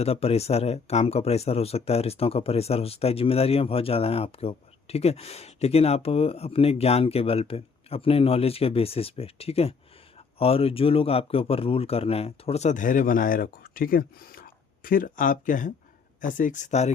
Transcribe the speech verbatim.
ज़्यादा प्रेशर है, काम का प्रेशर हो सकता है, रिश्तों का प्रेशर हो सकता है, जिम्मेदारियाँ बहुत ज़्यादा हैं आपके ऊपर, ठीक है। लेकिन आप अपने ज्ञान के बल पे, अपने नॉलेज के बेसिस पे, ठीक है, और जो लोग आपके ऊपर रूल कर रहे हैं, थोड़ा सा धैर्य बनाए रखो, ठीक है। फिर आप क्या है, ऐसे एक सितारे